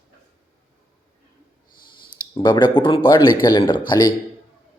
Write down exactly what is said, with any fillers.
बाबड्या कुठून पाडले कॅलेंडर? खाली